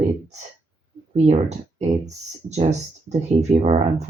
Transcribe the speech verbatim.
bit weird. It's just the hay fever I'm